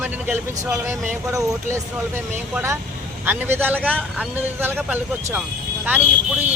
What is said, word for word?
కల్పించిన వాళ్ళమే, మేము కూడా ఓట్లు వేసిన వాళ్ళమే, మేము కూడా అన్ని విధాలుగా అన్ని విధాలుగా పల్లెకొచ్చాం. కానీ ఇప్పుడు